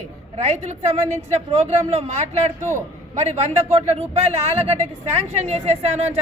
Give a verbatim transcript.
రైతులకు సంబంధించిన ప్రోగ్రాంలో మాట్లాడుతూ మరి వంద కోట్ల రూపాయల ఆలగడ్డకి శాంక్షన్ చేసేసాను అని